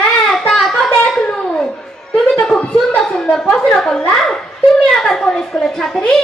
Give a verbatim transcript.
হ্যাঁ তা তো দেখলু, তুমি তো খুব সুন্দর সুন্দর পছন্দ করলা। তুমি আবার কোন স্কুলের ছাত্রী?